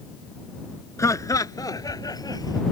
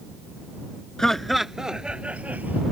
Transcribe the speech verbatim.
(no speech)